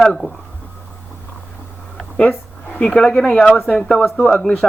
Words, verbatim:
ನಾಲ್ಕು. ಎಸ್ ಈ ಕೆಳಗಿನ ಯಾವ ಸಂಯುಕ್ತ ವಸ್ತು ಅಗ್ನಿಶಾಮಕ